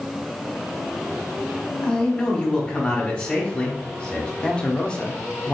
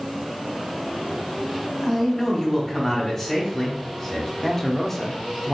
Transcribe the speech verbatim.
I know you will come out of it safely, said Santa Rosa.